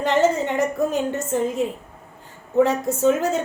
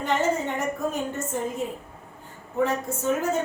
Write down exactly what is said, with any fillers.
நல்லது நடக்கும் என்று சொல்கிறேன். உனக்கு சொல்வதற்கு